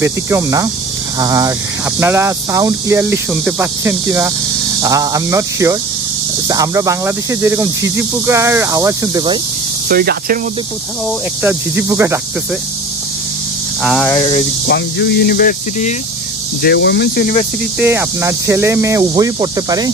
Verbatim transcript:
ব্যতিক্রম না। আর আপনারা সাউন্ড ক্লিয়ারলি শুনতে পাচ্ছেন কিনা আই এম নট শিওর। আমরা বাংলাদেশে যেরকম ঝিঝি পোকার আওয়াজ শুনতে পাই, তো এই গাছের মধ্যে কোথাও একটা ঝিঝি পোকা ডাকতেছে। আর গুয়াংজু ইউনিভার্সিটির যে উইমেন্স ইউনিভার্সিটিতে আপনার ছেলে মেয়ে উভয়ই পড়তে পারে।